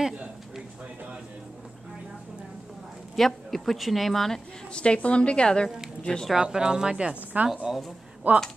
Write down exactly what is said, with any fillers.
Yep, you put your name on it, staple them together, just drop it on my desk, huh? All of them? Well,